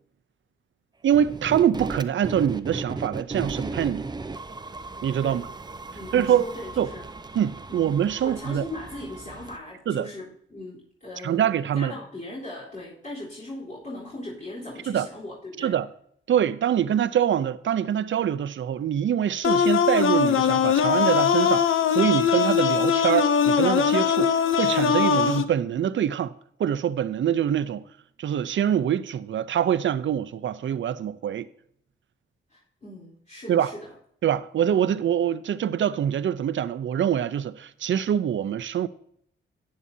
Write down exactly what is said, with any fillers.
因为他们不可能按照你的想法来这样审判你，你知道吗？所以说，就嗯，我们生活的，把自己的想法是的，就是嗯呃强加给他们了。加到别人的对，但是其实我不能控制别人怎么去是的，想我，对不对？是的，对。当你跟他交往的，当你跟他交流的时候，你因为事先带入了你的想法，强按在他身上，所以你跟他的聊天儿，你跟他的接触，会产生一种就是本能的对抗，或者说本能的就是那种就是先入为主的，他会这样跟我说话，所以我要怎么回，嗯，是的，对吧？是的，对吧？我这我这我我这这不叫总结，就是怎么讲呢？我认为啊，就是其实我们生